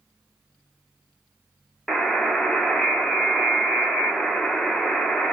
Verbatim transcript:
(no speech)